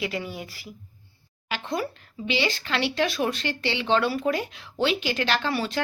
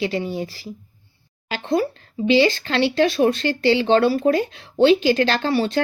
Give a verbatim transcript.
কেটে নিয়েছি। এখন বেশ খানিকটা সর্ষের তেল গরম করে ওই কেটে রাখা মোচার